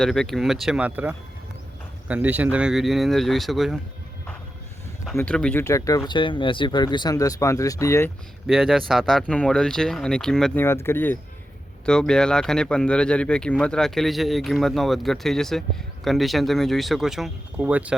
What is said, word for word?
હજાર રૂપિયા કિંમત છે માત્ર. કન્ડિશન તમે વિડીયોની અંદર જોઈ શકો છો મિત્રો. બીજું ટ્રેક્ટર છે મેસી ફર્ગ્યુસન દસ પાંત્રીસ ડીઆઈ બે હજાર સાત આઠનું મોડલ છે અને કિંમતની વાત કરીએ તો બે લાખ અને પંદર હજાર રૂપિયા કિંમત રાખેલી છે. એ કિંમતમાં વધઘટ થઈ જશે. કન્ડિશન તમે જોઈ શકો છો ખૂબ જ